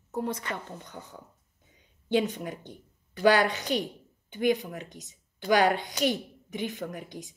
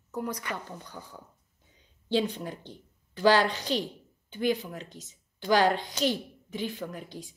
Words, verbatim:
Kom ons klap hom gaga. Een vingertjie, dwergie, twee vingertjies, dwergie, drie vingertjies,